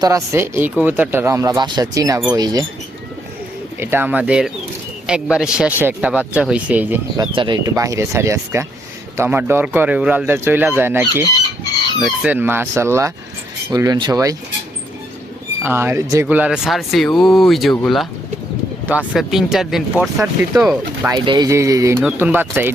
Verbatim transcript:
কবুতর আছে, এই কবুতরটারও আমরা বাসা চিনাবো। এই যে এটা আমাদের একবারে শেষে একটা বাচ্চা হয়েছে, এই যে বাচ্চাটা একটু বাহিরে ছাড়ি আজকা, তো আমার ডর করে উড়ালটা চইলা যায় নাকি, দেখছেন মাশাআল্লাহ বলবেন সবাই। আর যেগুলারে ছাড়ছি ওই যেগুলা, তো আজকে তিন চার দিন পর ছাড়ছি, তো বাইরে এই যে নতুন বাচ্চা